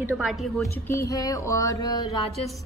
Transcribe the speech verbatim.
तो पार्टी हो चुकी है और राजस